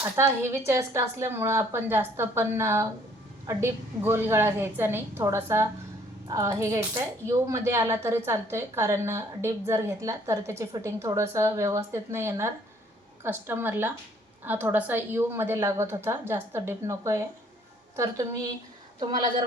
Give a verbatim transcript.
आता heavy chest असल्यामुळं आपण जास्त पण डीप गोल गळा घ्यायचा नाही, थोडासा हे घ्यायचं आहे. यूमध्ये आला तरी चालतो आहे, कारण डीप जर घेतला तर त्याची फिटिंग थोडंसं व्यवस्थित नाही येणार. कस्टमरला थोडासा यूमध्ये लागत होता, जास्त डीप नको आहे. तर तुम्ही तुम्हाला जर